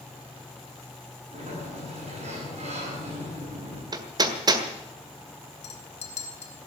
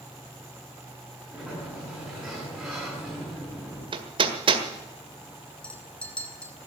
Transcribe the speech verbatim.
(no speech)